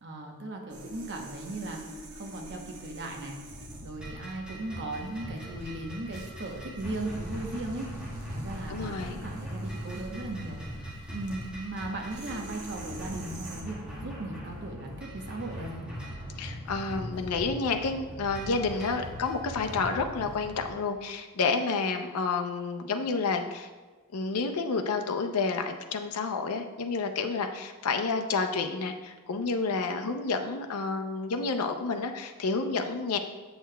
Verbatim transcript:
Ờ, tức là, kiểu, cũng cảm thấy như là không còn theo kịp thời đại này, rồi thì ai cũng có những cái chú ý đến những cái sở thích riêng, thú vui riêng ấy, thành ra là Đúng mọi người rồi. cảm thấy là bị cô đơn rất là nhiều. Ừm, mà bạn nghĩ là vai trò của gia đình trong cái việc mà giúp người cao tuổi gắn kết với xã hội là gì? Ờ, mình nghĩ đó nha, cái, ờ, gia đình nó có một cái vai trò rất là quan trọng luôn để mà, ờm, giống như là, ừm, nếu cái người cao tuổi về lại trong xã hội á, giống như là, kiểu là, phải, a, trò chuyện nè, cũng như là hướng dẫn, ờ, giống như nội của mình á, thì hướng dẫn nhạc